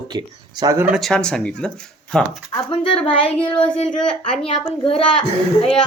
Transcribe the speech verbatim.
Okay, सागरनं छान सांगितलं. हां, आपण जर बाहेर गेलो असेल तर आणि आपण घरा